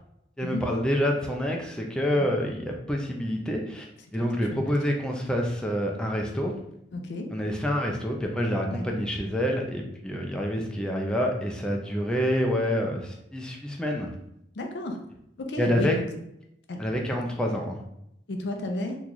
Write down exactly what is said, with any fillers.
Si elle me parle déjà de son ex, c'est que euh, il y a possibilité. Et donc je lui ai proposé qu'on se fasse euh, un resto. Ok. On allait se faire un resto, puis après je l'ai raccompagnée chez elle, et puis euh, il est arrivé ce qui arriva, et ça a duré ouais, euh, six huit semaines. D'accord. Ok. Et elle Et avait, elle avait quarante-trois ans, hein. et toi, t'avais?